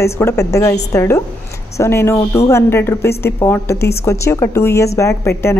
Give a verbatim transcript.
Size కూడా పెద్దగా ఇస్తాడు. సో నేను టూ హండ్రెడ్ రూపీస్ది పాట్ తీసుకొచ్చి ఒక టూ ఇయర్స్ బ్యాక్ పెట్టాను.